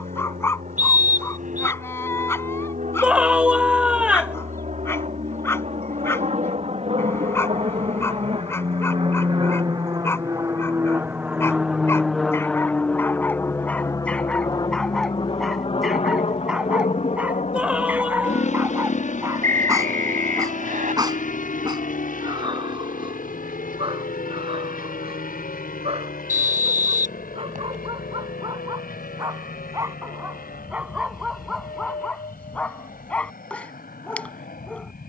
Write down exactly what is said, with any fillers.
(no speech)